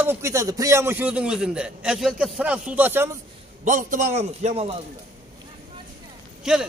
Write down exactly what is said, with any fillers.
Болып кетеді, приямы шөлдің өзінде. Әшелке сыра суды ашамыз, балықты бағамыз, ямал алдында. Келin.